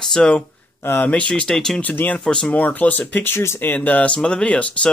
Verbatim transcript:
So uh, make sure you stay tuned to the end for some more close-up pictures and uh, some other videos. So